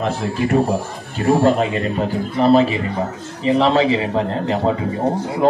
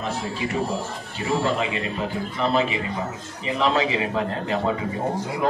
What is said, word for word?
As a Kituba, Kiruba Girimba, Nama Girimba, in Lama Girimba, Yapatu,